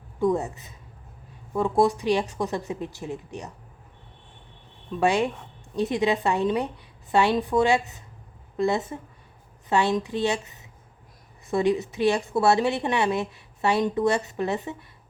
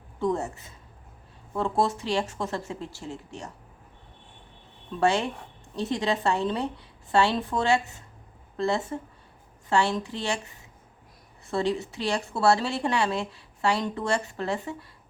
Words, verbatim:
to x और cos three x को सबसे पीछे लिख दिया बाय, इसी तरह साइन में sine four x plus sine three x, sorry three x को बाद में लिखना है हमें, साइन टू एक्स प्लस